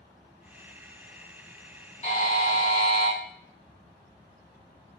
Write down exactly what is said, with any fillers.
(no speech)